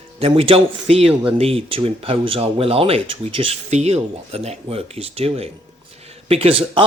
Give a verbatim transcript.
then we don't feel the need to impose our will on it. We just feel what the network is doing. Because